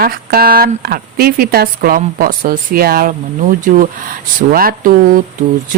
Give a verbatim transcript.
mengarahkan aktivitas kelompok sosial menuju suatu tujuan.